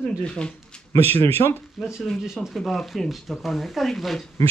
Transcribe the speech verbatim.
siedemdziesiąt. Masz siedemdziesiąt? metr siedemdziesiąt chyba pięć dokładnie. Kalik wejdź.